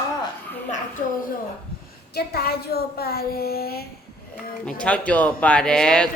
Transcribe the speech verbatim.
ညီမအကျိုးဆုံးကျတာကြောပါတယ်မချောက်ကြောပါတယ်